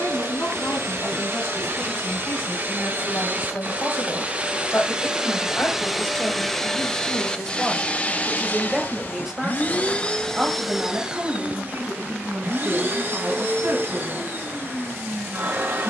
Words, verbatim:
Not hardened by the investors putting some enhancement in order to allow it to stay possible, but the incremental output is turned into heat two plus one, which is indefinitely expansible, after the manner commonly computed in human field of fire or spiritual world.